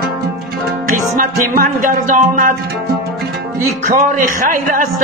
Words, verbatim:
قسمت من گرداند ای کار خیر است